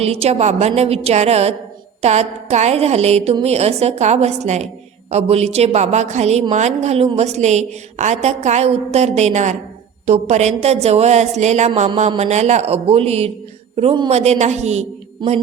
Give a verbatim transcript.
अबोलीच्या बाबांना विचारत, तात काय झाले, तुम्ही असं का बसलाय? अबोलीचे बाबा खाली मान घालून बसले. आता काय उत्तर देणार? तोपर्यंत जवळ असलेला मामा म्हणाला, अबोली रूममध्ये नाही.